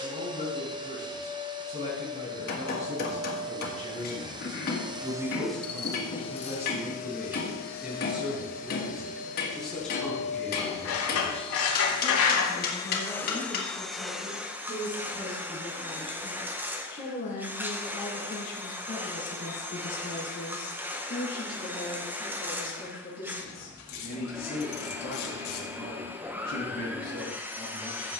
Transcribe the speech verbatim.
all level of persons selected by their fellow citizens for the charity will be most comfortable possessing information and discerning requisite for such complicated questions. Shutterland made all intentions prejudice against the disposed race. Motions were there in the headquarters from the distance. Many cities and hospitals of body should have been themselves unmatched.